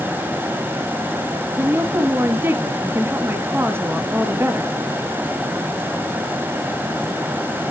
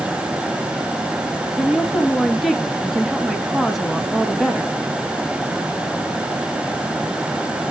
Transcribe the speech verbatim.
You'll be also more indignant and can help my cause all the better.